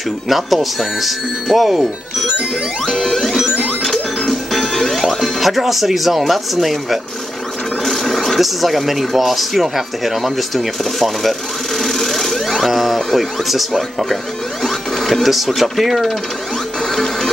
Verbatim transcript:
Shoot, not those things. Whoa! Hydrocity Zone, that's the name of it. This is like a mini boss. You don't have to hit him, I'm just doing it for the fun of it. Uh, wait, it's this way. Okay. Get this switch up here.